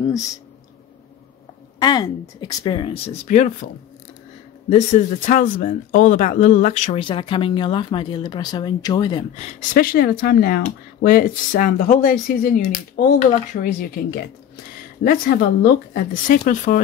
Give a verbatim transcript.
and experiences. Beautiful. This is the talisman, all about little luxuries that are coming in your life, my dear Libra, so enjoy them. Especially at a time now where it's um, the holiday season, you need all the luxuries you can get. Let's have a look at the Sacred Forest